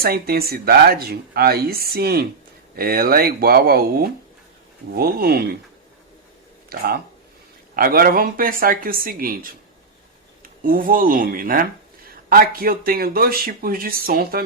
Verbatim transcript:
Essa intensidade, aí sim, ela é igual ao volume, tá? Agora vamos pensar aqui o seguinte, o volume, né? Aqui eu tenho dois tipos de som também.